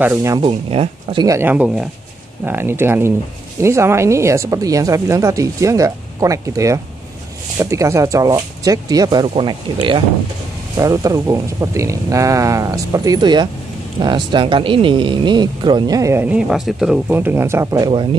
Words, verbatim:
baru nyambung ya, pasti nggak nyambung ya. Nah ini dengan ini, ini sama ini ya seperti yang saya bilang tadi, dia nggak connect gitu ya. Ketika saya colok jack dia baru connect gitu ya, baru terhubung seperti ini. Nah seperti itu ya. Nah sedangkan ini ini groundnya ya ini pasti terhubung dengan supply. Wah ini